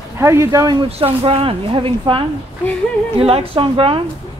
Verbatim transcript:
How are you going with Songkran? You having fun? You like Songkran?